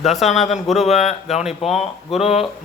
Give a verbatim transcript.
தசாநாதன் குருவை கவனிப்போம். குரு